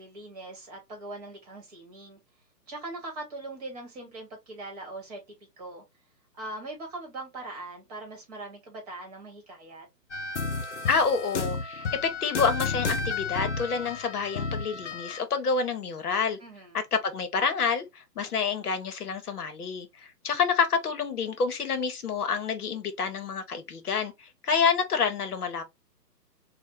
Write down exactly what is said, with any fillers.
paglilinis at paggawa ng likhang sining. Tsaka nakakatulong din ang simpleng pagkilala o sertipiko. Uh, may baka ba bang paraan para mas maraming kabataan ang mahikayat? Ah, oo. Epektibo ang masayang aktibidad tulad ng sabahayang paglilinis o paggawa ng mural. Mhm. At kapag may parangal, mas naiengganyo silang sumali. Tsaka nakakatulong din kung sila mismo ang nag-iimbita ng mga kaibigan. Kaya natural na lumalap